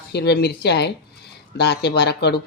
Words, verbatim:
हिरव्या मिरच्या आहे, दहा ते बारा कडू